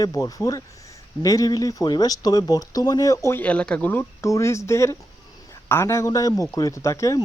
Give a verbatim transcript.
ভরপুর নিরিবিলি পরিবেশ। তবে বর্তমানে ওই এলাকাগুলো ট্যুরিস্টদের আনাগোনায় মুখরিত থাকে।